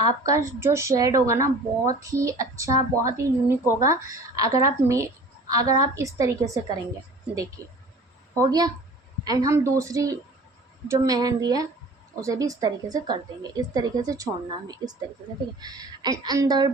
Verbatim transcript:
आपका जो शेड होगा ना बहुत ही अच्छा, बहुत ही यूनिक होगा अगर आप मे अगर आप इस तरीके से करेंगे। देखिए हो गया। एंड हम दूसरी जो मेहंदी है उसे भी इस तरीके से कर देंगे, इस तरीके से छोड़ना हमें, इस तरीके से, ठीक है। एंड अंदर